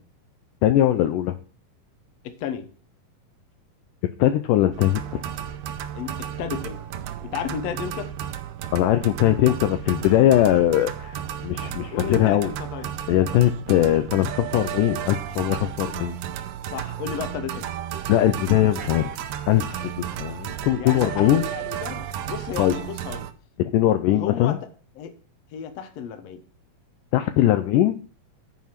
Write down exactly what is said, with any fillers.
الثانية ولا الأولى؟ الثانيه. ابتدت ولا انتهت؟ ابتدت امتى؟ انت عارف انتهت امتى؟ أنا عارف انتهت امتى بس البداية آه، مش مش قول لي فاكرها انتهت أوي. امتى طيب. هي انتهت آه، سنة خمسة وأربعين ألف وتسعمية وخمسة وأربعين. صح، قول لي بقى ابتدت امتى. لا البداية مش عارف ألف يعني اتنين وأربعين. بص هي طيب بص هقول لك. اتنين وأربعين هو مثلا. ت- هي هي تحت ال أربعين. تحت ال أربعين.